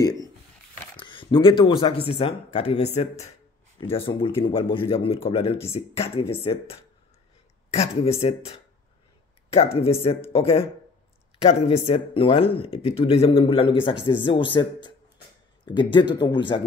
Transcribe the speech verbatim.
Nous avons ça qui c'est ça, quatre-vingt-sept. Je dis à son boule qui nous parle bon, je dis à vous mettre comme là-dedans qui c'est quatre-vingt-sept. quatre-vingt-sept. quatre-vingt-sept, ok? quatre-vingt-sept, Noël. Et puis tout deuxième boule là, nous avons ça qui c'est zéro sept. Nous avons deux ton boule ça.